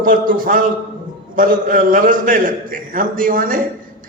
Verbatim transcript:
पर तूफान पर लरजने लगते हैं, हम दीवाने